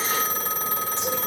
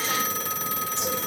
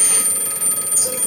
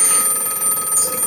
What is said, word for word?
(no speech)